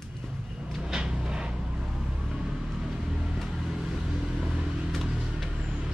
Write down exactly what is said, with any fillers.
(no speech)